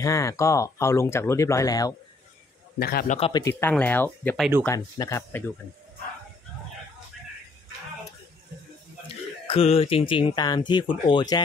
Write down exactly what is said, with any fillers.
ห้าก็เอาลงจากรถเรียบร้อยแล้วนะครับแล้วก็ไปติดตั้งแล้วเดี๋ยวไปดูกันนะครับไปดูกันคือจริงๆตามที่คุณโอแจ้ง